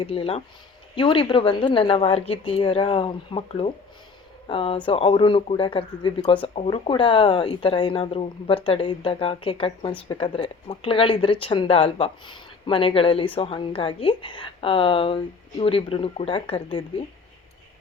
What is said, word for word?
ಇರಲಿಲ್ಲ. ಇವರಿಬ್ಬರು ಬಂದು ನನ್ನ ವಾರ್ಗಿತಿಯರ ಮಕ್ಕಳು. ಸೊ ಅವರೂ ಕೂಡ ಕರ್ತಿದ್ವಿ, ಬಿಕಾಸ್ ಅವರು ಕೂಡ ಈ ಥರ ಏನಾದರೂ ಬರ್ತಡೇ ಇದ್ದಾಗ ಕೇಕ್ ಕಟ್ ಮಾಡಿಸ್ಬೇಕಾದ್ರೆ ಮಕ್ಳುಗಳಿದ್ರೆ ಚೆಂದ ಅಲ್ವಾ ಮನೆಗಳಲ್ಲಿ. ಸೊ ಹಾಗಾಗಿ ಇವರಿಬ್ರು ಕೂಡ ಕರೆದಿದ್ವಿ.